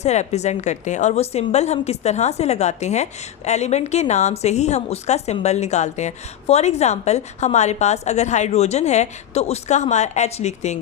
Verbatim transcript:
से रिप्रेजेंट करते हैं। और वो सिंबल हम किस तरह से लगाते हैं, एलिमेंट के नाम से ही हम उसका सिंबल निकालते हैं। फॉर एग्ज़ाम्पल हमारे पास अगर हाइड्रोजन है तो उसका हमारा एच लिख देंगे।